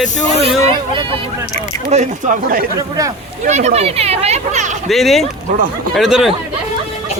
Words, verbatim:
To you. Dede, എടുത്തോളൂ.